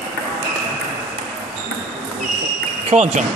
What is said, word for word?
kyuanちゃん